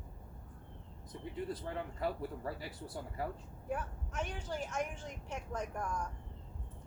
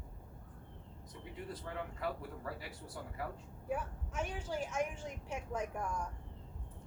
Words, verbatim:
So we do this right on the couch with them right next to us on the couch? Yeah, I usually I usually pick like a